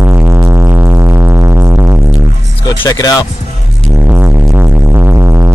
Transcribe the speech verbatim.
Let's go check it out.